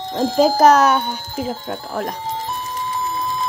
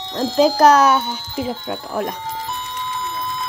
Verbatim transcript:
Manteca, pila frata, hola.